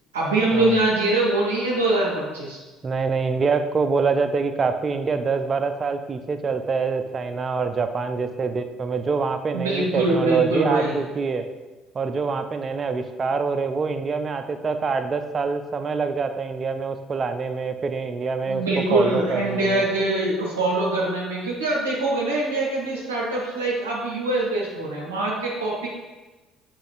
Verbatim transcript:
अभी हम लोग हाँ। जहाँ जी रहे हैं वो नहीं है दो हजार पच्चीस। नहीं नहीं, इंडिया को बोला जाता है कि काफी इंडिया दस बारह साल पीछे चलता है चाइना और जापान जैसे देशों में, जो वहाँ पे नई नई बिल्कुल टेक्नोलॉजी बिल्कुल आ भाई। चुकी है और जो वहाँ पे नए नए आविष्कार हो रहे हैं, वो इंडिया में आते तक आठ दस साल समय लग जाता है इंडिया में उसको लाने में, फिर इंडिया में उसको बिल्कुल फॉलो करने इंडिया में। के फॉलो करने में, क्योंकि आप देखोगे ना इंडिया के भी स्टार्टअप्स लाइक अब यूएस बेस्ड हो रहे हैं, वहां के कॉपी